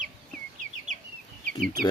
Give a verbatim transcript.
কিন্তু